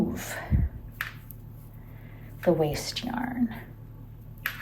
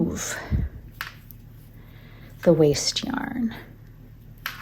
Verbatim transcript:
the waste yarn.